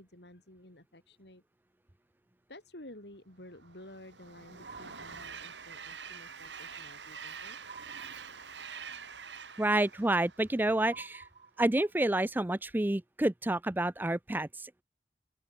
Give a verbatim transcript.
demanding and affectionate. Pets really blur blur the line between animal instinct and human personality, don't they? Right, right. But you know what? I didn't realize how much we could talk about our pets.